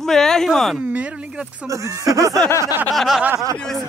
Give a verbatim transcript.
B R, mano. Primeiro link na descrição do vídeo. Se você ainda não adquiriu esse